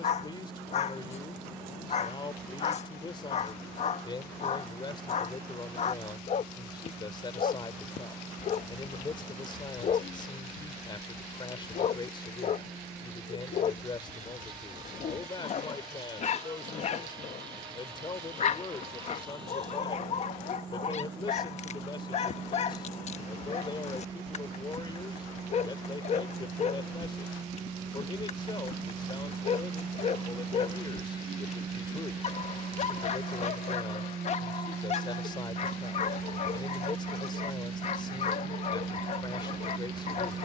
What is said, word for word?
pleased to honor you. Now please keep us honored. Then, throwing the rest of the liquor on the ground, Umsuka set aside the cup, and in the midst of a silence that seemed deep after the crash of the great salute, he began to address the multitude. "Go back, white man, to those Musungu, and tell them the words of the sons of God, that they have listened to the message of peace, and though they are a people of warriors, yet they thank them for that message. For in itself it sounds good and beautiful in their ears, if it be true." With the liquor on the ground, Umsuka set aside the cup, and in the midst of a silence that seemed deep after the crash of the great salute,